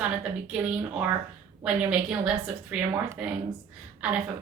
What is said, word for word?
on at the beginning or when you're making a list of three or more things. And if